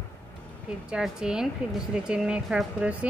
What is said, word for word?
फिर चार चेन, फिर दूसरे चेन में एक हाफ क्रोशे,